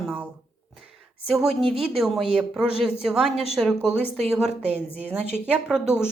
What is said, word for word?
канал. Сьогодні відео моє про живцювання широколистої гортензії. Значить, я продовжую